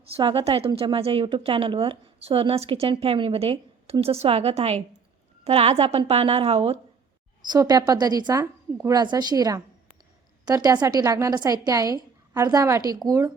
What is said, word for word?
स्वागत आहे तुमच्या माझ्या यूट्यूब चॅनलवर स्वर्णास किचन फॅमिलीमध्ये तुमचं स्वागत आहे। तर आज आपण पाहणार आहोत सोप्या पद्धतीचा गुळाचा शिरा। तर त्यासाठी लागणारे साहित्य आहे अर्धा वाटी गूळ,